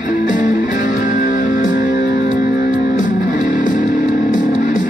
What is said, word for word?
(no speech)